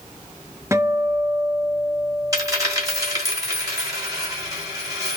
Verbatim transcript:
(no speech)